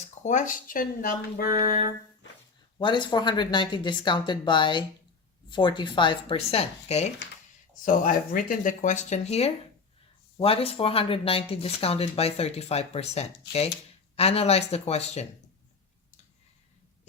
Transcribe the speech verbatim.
question number, what is four hundred ninety discounted by forty-five percent? Okay, so I've written the question here. What is four hundred ninety discounted by thirty-five percent? Okay, analyze the question.